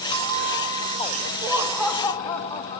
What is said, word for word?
(no speech)